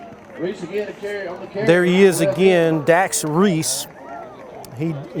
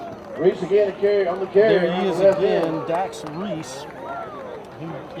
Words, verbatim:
Reese again to carry on the carry. There he is again, Dax Reese. He